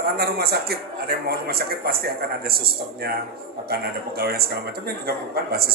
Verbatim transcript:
Karena rumah sakit, ada yang mau rumah sakit pasti akan ada susternya, akan ada pegawai segala macam yang juga merupakan basis